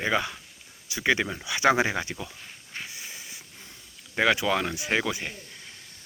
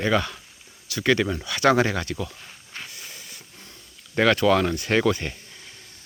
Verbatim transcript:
내가 죽게 되면 화장을 해가지고 내가 좋아하는 세 곳에